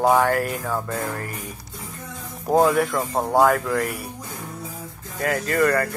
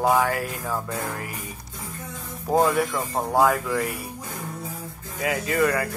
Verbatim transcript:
Library. What is this one for library? Gonna do it.